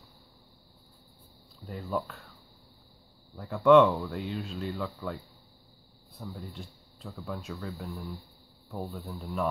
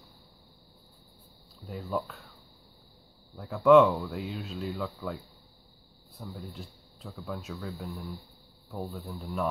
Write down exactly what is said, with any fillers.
they look like a bow. They usually look like somebody just took a bunch of ribbon and pulled it into knots.